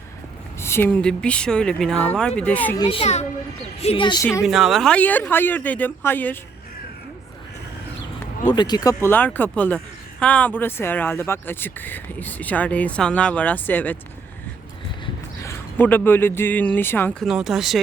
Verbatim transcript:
Şimdi bir şöyle bina var, bir de şu yeşil şu yeşil bina var. Hayır, hayır dedim. Hayır. Buradaki kapılar kapalı. Ha, burası herhalde. Bak açık. İçeride insanlar var Asya, evet. Burada böyle düğün, nişan, kına, o tarz şey